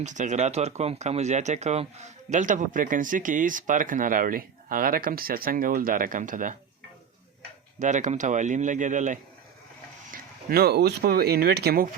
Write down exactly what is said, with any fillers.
تغیرات ورکوم، کم او زیات یې کوم. دلته په فریکونسي کې هیڅ فرق نه راوړي. هغه رقم ته چې څنګه ول دا رقم ته ده، دا رقم ته والیم لګېدلی. نو اوس په انویټ کې موږ